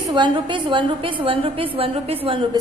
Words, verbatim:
one rupees, one rupees, one rupees, one rupees, one rupees.